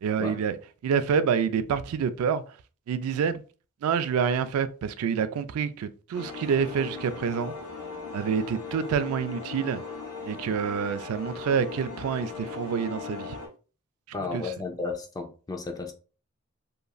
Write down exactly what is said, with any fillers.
Et euh, Pourquoi? il a, il a fait, bah, il est parti de peur. Et il disait, non, je lui ai rien fait, parce qu'il a compris que tout ce qu'il avait fait jusqu'à présent avait été totalement inutile et que euh, ça montrait à quel point il s'était fourvoyé dans sa vie. Je trouve Ah que ouais, c'est c'est- intéressant. Non, c'est intéressant.